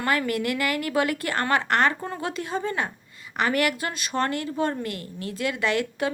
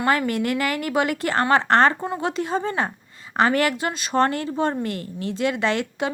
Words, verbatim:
আমায় মেনে নেয়নি বলে কি আমার আর কোনো গতি হবে না? আমি একজন স্বনির্ভর মেয়ে, নিজের দায়িত্ব